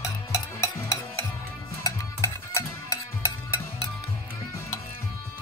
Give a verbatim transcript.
(no speech)